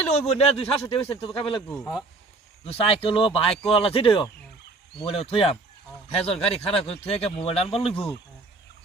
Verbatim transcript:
ওই বনে দুই সাতশো টাকা বেচতে তো কামে লাগবো তুই সাইকেল বাইক কলা যেটা মোবাইল থইয়াম হেজন গাড়ি খারাপ করে থুয়ে মোবাইল আনবার লইব